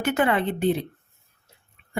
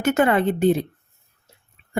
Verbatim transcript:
ಪತಿತರಾಗಿದ್ದೀರಿ.